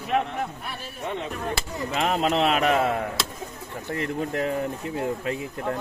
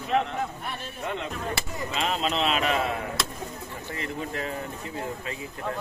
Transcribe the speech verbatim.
మనం ఆడ ఎట్టగా ఇదిగుంటే పైకి ఎక్కేదాన్ని